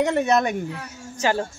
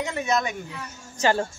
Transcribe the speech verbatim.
ले जा लेंगे। चलो